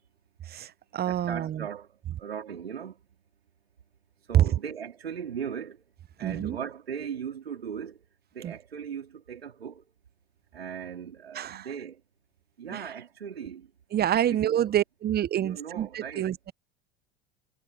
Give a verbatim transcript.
that starts Um, rot, rotting, you know. So they actually knew it, and mhm. what they used to do is they actually used to take a hook and uh, they, yeah, actually, Yeah, I it know was, they will you inject know, it right? inside.